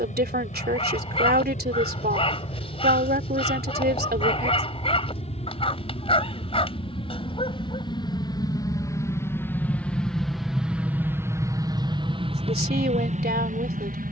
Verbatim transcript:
of different churches crowded to the spot, while representatives of the ex- The sea went down with it.